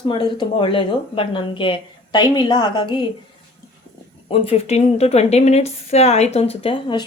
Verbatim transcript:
ಮಾಡಿದ್ರೆ ತುಂಬ ಒಳ್ಳೆಯದು. ಬಟ್ ನನಗೆ ಟೈಮ್ ಇಲ್ಲ, ಹಾಗಾಗಿ ಒಂದು ಫಿಫ್ಟೀನ್ ಟು ಟ್ವೆಂಟಿ ಮಿನಿಟ್ಸ್ ಆಯಿತು ಅನಿಸುತ್ತೆ. ಅಷ್ಟು